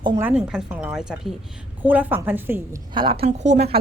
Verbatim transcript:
องค์ละ หนึ่งพันสองร้อย จ้ะพี่คู่ละ สองพันสี่ร้อย ถ้ารับทั้งคู่ไหมคะ